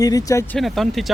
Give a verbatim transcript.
recharge છે ને ત્રણ થી ચાર